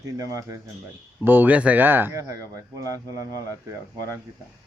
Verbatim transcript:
চিন্তা মাছ হয়েছেন ভাই বউ গেছে গা গেছে গা ভাই ফুলান ফুলান মালা তুই পরান কিতা